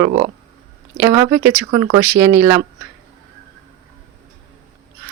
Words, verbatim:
করব। এভাবে কিছুক্ষণ কষিয়ে নিলাম।